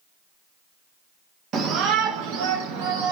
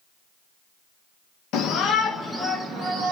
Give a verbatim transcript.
(no speech)